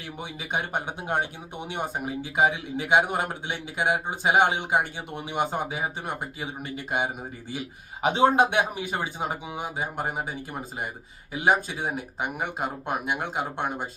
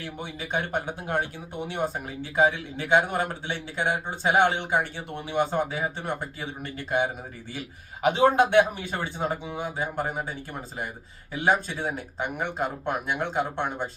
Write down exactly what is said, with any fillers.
ചെയ്യുമ്പോൾ ഇന്ത്യക്കാർ പലയിടത്തും കാണിക്കുന്ന തോന്നിവാസങ്ങൾ, ഇന്ത്യക്കാരിൽ ഇന്ത്യക്കാരെന്ന് പറയാൻ പറ്റത്തില്ല, ഇന്ത്യക്കാരായിട്ടുള്ള ചില ആളുകൾ കാണിക്കുന്ന തോന്നിവാസം അദ്ദേഹത്തിനും എഫക്ട് ചെയ്തിട്ടുണ്ട് ഇന്ത്യക്കാരെന്ന രീതിയിൽ. അതുകൊണ്ട് അദ്ദേഹം മീശ പിടിച്ച് നടക്കുന്നത് അദ്ദേഹം പറയുന്നതായിട്ട് എനിക്ക് മനസ്സിലായത്. എല്ലാം ശരി തന്നെ, തങ്ങൾ കറുപ്പാണ്, ഞങ്ങൾ കറുപ്പാണ്, പക്ഷെ